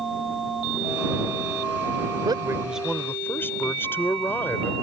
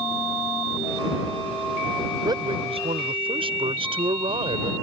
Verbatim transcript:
Redwing was one of the first birds to arrive at